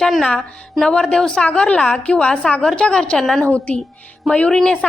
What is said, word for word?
त्यांना नवरदेव सागरला किंवा सागरच्या घरच्यांना नव्हती. मयुरीने